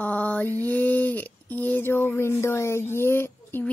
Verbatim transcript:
आ, ये ये जो विंडो है ये